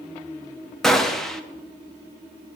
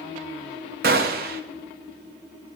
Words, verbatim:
(no speech)